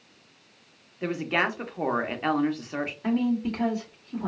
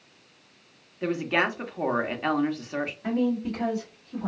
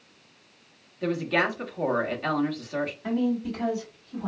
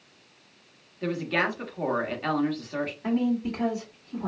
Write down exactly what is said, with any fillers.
There was a gasp of horror at Eleanor's assertion. I mean, because he